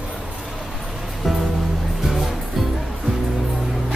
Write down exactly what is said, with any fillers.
(no speech)